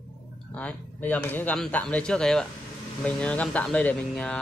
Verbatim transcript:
Đấy, bây giờ mình sẽ găm tạm đây trước đây các bạn. Mình găm tạm đây để mình